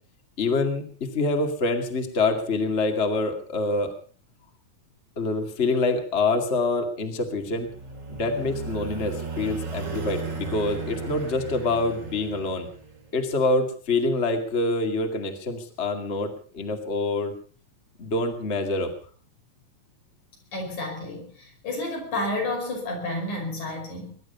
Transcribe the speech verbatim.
Even if we have a friends, we start feeling like our uh, uh, feeling like ours are insufficient. That makes loneliness feels amplified because it's not just about being alone. It's about feeling like uh, your connections are not enough or don't measure up. Exactly. It's like a paradox of abundance, I think.